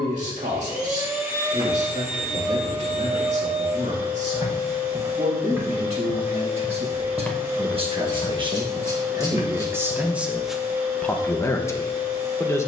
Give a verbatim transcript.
causes, irrespective of any demerits of the work itself. Forbid me to anticipate for this translation any extensive popularity. But does